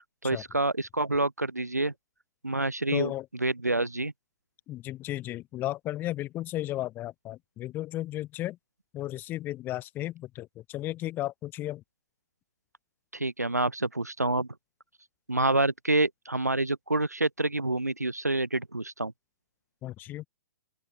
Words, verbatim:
तो अच्छा। इसका इसको आप लॉक कर दीजिए, महर्षि तो वेद व्यास जी। जी जी जी, लॉक कर दिया, बिल्कुल सही जवाब है आपका। विदुर जो जो थे वो ऋषि वेद व्यास के ही पुत्र थे। चलिए ठीक है, आप पूछिए अब। ठीक है, मैं आपसे पूछता हूँ अब। महाभारत के हमारे जो कुरुक्षेत्र की भूमि थी उससे रिलेटेड पूछता हूँ। पूछिए।